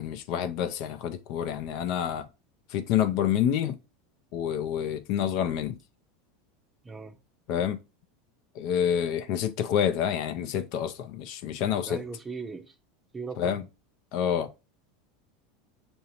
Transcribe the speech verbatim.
مش واحد بس يعني، اخواتي الكبار يعني انا في اتنين اكبر مني و... واتنين اصغر مني. اه. فاهم. اه، احنا ست اخوات، ها يعني احنا ست اصلا، مش مش انا ايوه، وست. في في رقم. فاهم. اه.